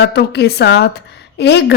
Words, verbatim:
के साथ एक